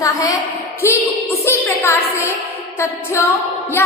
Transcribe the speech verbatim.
है, ठीक उसी प्रकार से तथ्यों या